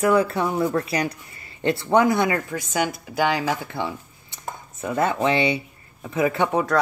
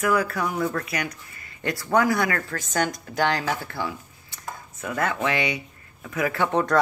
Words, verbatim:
silicone lubricant. It's one hundred percent dimethicone. So that way, I put a couple drops.